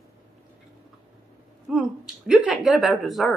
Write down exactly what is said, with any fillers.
Mm, you can't get a better dessert.